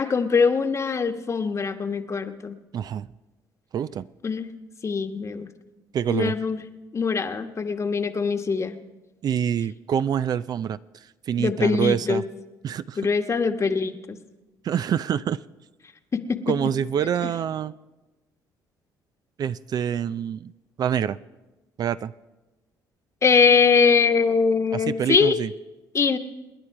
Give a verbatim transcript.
Compré una alfombra para mi cuarto. Ajá. ¿Te gusta? Una- Sí, me gusta. ¿Qué Una color? alfombra morada para que combine con mi silla. ¿Y cómo es la alfombra? De Finita, pelitos. gruesa. Gruesa de pelitos. Como si fuera, este, la negra, la gata. Así, Eh, pelitos así. sí y